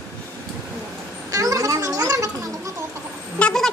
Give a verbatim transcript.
డబ్బులు